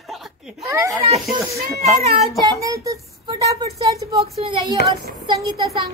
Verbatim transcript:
channel तो फटाफट search box में जाइए और संगीता सांग